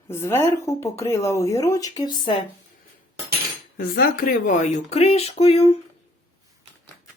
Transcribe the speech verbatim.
Зверху покрила огірочки, все. Закриваю кришкою.